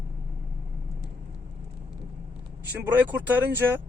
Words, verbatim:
Şimdi burayı kurtarınca